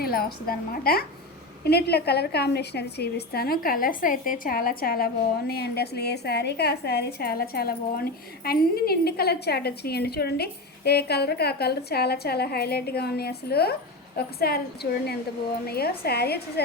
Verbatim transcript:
ఇలా వస్తుంది అనమాట. ఇన్నిట్లో కలర్ కాంబినేషన్ అయితే చూపిస్తాను. కలర్స్ అయితే చాలా చాలా బాగున్నాయి అండి. అసలు ఏ శారీకి ఆ శారీ చాలా చాలా బాగున్నాయి. అన్ని నిండు కలర్ చాట్ వచ్చినాయండి. చూడండి ఏ కలర్కి ఆ కలర్ చాలా చాలా హైలైట్గా ఉన్నాయి. అసలు ఒకసారి చూడండి ఎంత బాగున్నాయో. శారీ వచ్చేసరికి